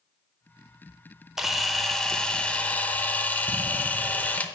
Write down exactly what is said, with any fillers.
(no speech)